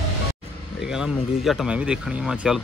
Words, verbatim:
ਇਹ ਕਹਿੰਦਾ ਮੂੰਗੀ ਦੀ ਝੱਟ ਮੈਂ ਵੀ ਦੇਖਣੀ। ਮੈਂ ਚੱਲ